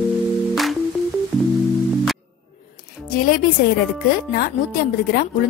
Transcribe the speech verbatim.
ஜிலேபி செய்யறதுக்கு நான் நூத்தி ஐம்பது கிராம் உளுந்து